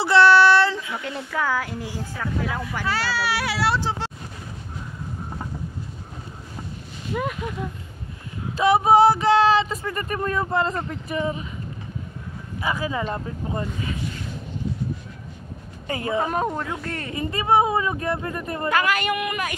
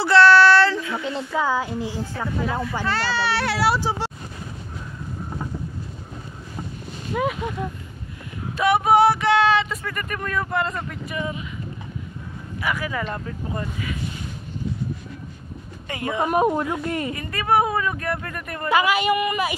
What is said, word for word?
Bugan! Makinig ka, ini-instruct nila kung paano gagawin. Hello to Tobogan! Tapos pindutin mo yun para sa picture. Akin na, lapit mo kon. Baka mahulog eh. Hindi mahulog yan, pindutin mo. Tanga yung